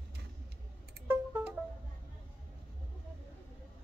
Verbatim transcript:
(no speech)